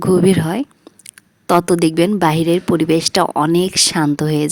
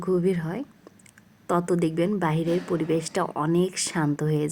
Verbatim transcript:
গভীর হয় তত দেখবেন বাইরের পরিবেশটা অনেক শান্ত হয়ে যায়।